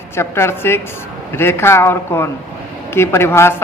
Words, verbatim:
chapter six रेखा और कोण की परिभाषा